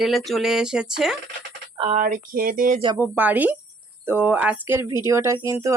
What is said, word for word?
রেলে চলে এসেছে আর খেয়ে দিয়ে যাব বাড়ি। তো আজকের ভিডিওটা কিন্তু